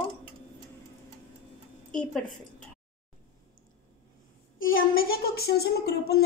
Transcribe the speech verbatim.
y perfecto. Y a media cocción se me ocurrió poner